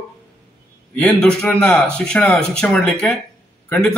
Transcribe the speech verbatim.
ಏನ್ ದುಷ್ಟರನ್ನ ಶಿಕ್ಷಣ ಶಿಕ್ಷೆ ಮಾಡ್ಲಿಕ್ಕೆ ಖಂಡಿತ